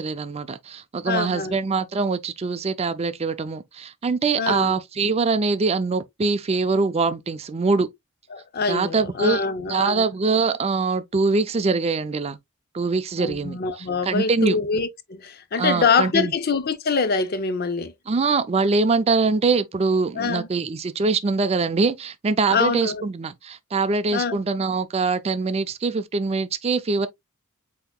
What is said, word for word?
లేదనమాట. ఒక మా ఆహా! హస్బెండ్ మాత్రం వచ్చి చూసి టాబ్లెట్లు ఇవ్వటము. అంటే ఆ! ఆ ఫీవర్ అనేది, ఆ నొప్పి, ఫీవరు, వామిటింగ్స్ మూడు అయ్యో! ఆ! దాదాపుగా, ఆ! దాదాపుగా ఆహ్, టూ వీక్స్ జరిగాయండి ఇలా. టూ వీక్స్ జరిగింది. అమ్మ బాబోయ్! Two continue. వీక్స్ ఆ! అంటే కంటిన్యూ. డాక్టర్‌కి చూపించలేదా అయితే మిమ్మల్ని? అహా! వాళ్ళేమంటారంటే ఇప్పుడు ఆ! నాకు ఈ సిట్యుయేషన్ ఉందా గదండీ! నేను టాబ్లెట్ అవునవును. యేసుకుంటున్నా. టాబ్లెట్ ఆ! యేసుకుంటున్న ఒక టెన్ మినిట్స్‌కి, ఫిఫ్టీన్ మినిట్స్‌కి ఫీవర్